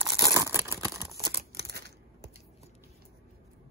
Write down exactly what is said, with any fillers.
(no speech)